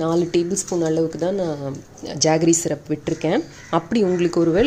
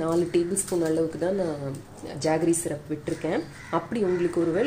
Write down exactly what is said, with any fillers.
நாலு table spoon அளவுக்கு தான் நான் ஜாகரி சிரப் விட்டுருக்கேன். அப்படி உங்களுக்கு ஒருவேளை